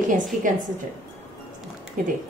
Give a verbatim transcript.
कैंसली cancel है, ये देख